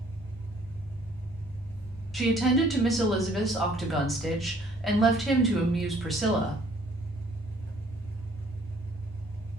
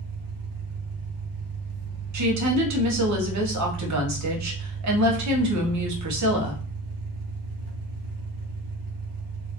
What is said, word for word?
She attended to Miss Elizabeth's octagon stitch and left him to amuse Priscilla.